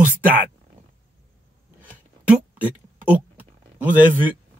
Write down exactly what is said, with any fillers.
au stade. Tout, oh, vous avez vu